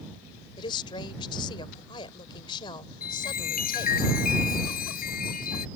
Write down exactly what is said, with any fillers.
It is strange to see a quiet-looking shell suddenly take